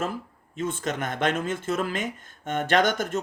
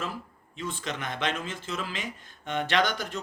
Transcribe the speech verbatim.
Theorem use करना है। Binomial theorem में ज़्यादातर जो